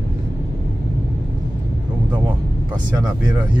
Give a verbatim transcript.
Vamos dar uma passear na beira rio.